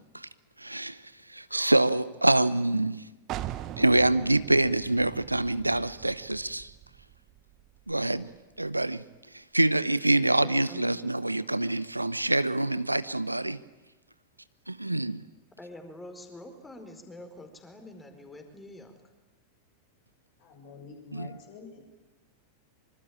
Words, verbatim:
So, um, anyway, I'm Keith Bates, Miracle Time in Dallas, Texas. Go ahead, everybody. If you don't, if you in the audience doesn't know where you're coming in from, share the room, invite somebody. I am Rose Roper, and it's Miracle Time in Anuet, New York. I'm Monique Martin.